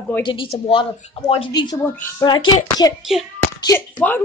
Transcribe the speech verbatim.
I'm going to need some water. I'm going to need some water, but I can't, can't, can't, can't find